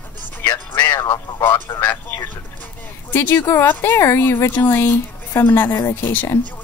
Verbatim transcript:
Yes, ma'am. I'm from Boston, Massachusetts. Did you grow up there, or are you originally from another location?